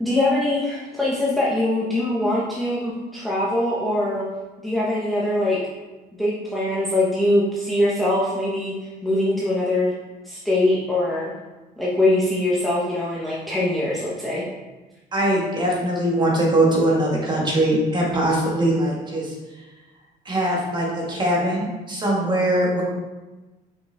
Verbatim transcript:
Do you have any places that you do want to travel, or do you have any other, like, big plans? Like, do you see yourself maybe moving to another state, or, like, where you see yourself, you know, in, like, ten years, let's say? I definitely want to go to another country and possibly, like, just have, like, a cabin somewhere